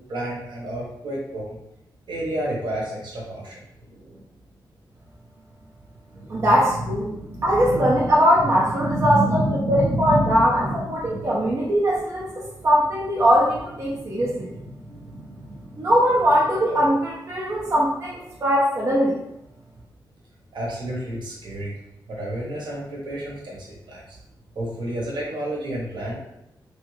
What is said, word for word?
plant and earthquake prone area requires extra caution. That's true. I guess learning about natural disaster, preparing for them, and supporting community resilience is something we all need to take seriously. No one wants to be unprepared when something strikes suddenly. Absolutely, it's scary, but awareness and preparations can save lives. Hopefully, as a technology and plan